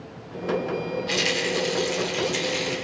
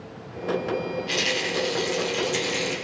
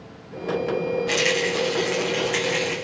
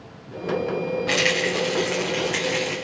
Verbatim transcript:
(no speech)